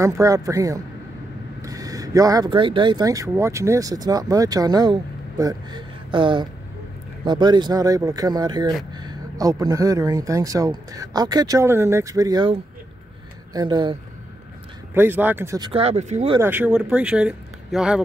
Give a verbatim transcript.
I'm proud for him. Y'all have a great day. Thanks for watching this. It's not much, I know, but uh, my buddy's not able to come out here and open the hood or anything. So I'll catch y'all in the next video. And uh, please like and subscribe if you would. I sure would appreciate it. Y'all have a